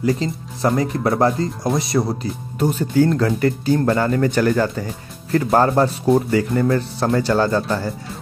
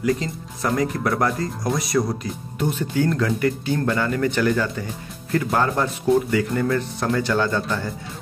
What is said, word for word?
लेकिन समय की बर्बादी अवश्य होती। दो से तीन घंटे टीम बनाने में चले जाते हैं, फिर बार बार स्कोर देखने में समय चला जाता है